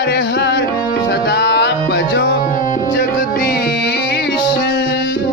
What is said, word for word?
हर हर सदा भजो जगदीश।